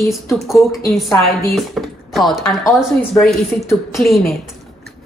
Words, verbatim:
is to cook inside this pot, and also it's very easy to clean it.